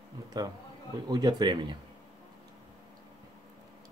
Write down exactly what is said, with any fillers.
Это уйдет времени.